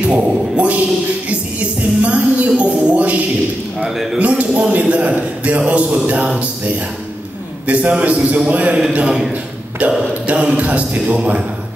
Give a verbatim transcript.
Worship is it's the money of worship. Hallelujah. Not only that, there are also doubts there. The psalmist will say, "Why are you down, down, downcasted, oh my heart?